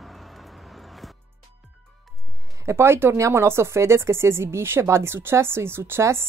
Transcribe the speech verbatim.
E poi torniamo al nostro Fedez che si esibisce, va di successo in successo.